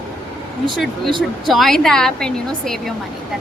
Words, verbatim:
You should you should join the app and you know save your money. That's